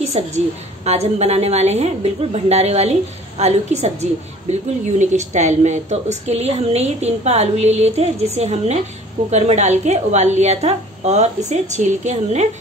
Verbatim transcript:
की सब्जी। आज हम बनाने वाले हैं बिल्कुल भंडारे वाली आलू की सब्जी, बिल्कुल यूनिक स्टाइल में। तो उसके लिए हमने ये तीन पा आलू ले लिए थे, जिसे हमने कुकर में डाल के उबाल लिया था और इसे छील के हमने